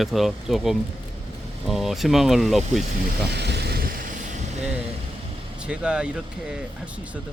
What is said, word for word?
그래서 조금 어, 희망을 얻고 있습니까? 네, 제가 이렇게 할 수 있었던